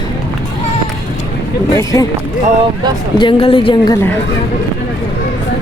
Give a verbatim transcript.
देखें जंगल ही जंगल है।